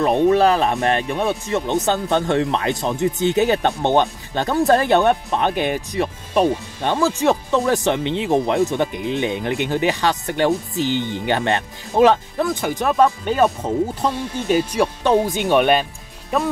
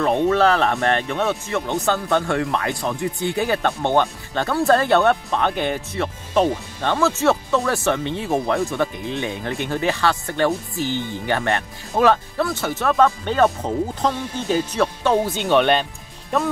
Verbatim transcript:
佬啦，嗱，用一個豬肉佬身份去埋藏住自己嘅特務啊！嗱，今集咧有一把嘅豬肉刀，嗱，咁個豬肉刀咧上面呢個位都做得幾靚嘅，你見佢啲黑色咧好自然嘅，係咪啊？好啦，咁除咗一把比較普通啲嘅豬肉刀之外咧。